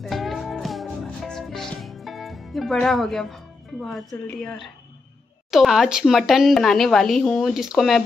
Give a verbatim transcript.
ये बड़ा हो गया बहुत जल्दी यार। तो आज मटन बनाने वाली हूँ जिसको मैं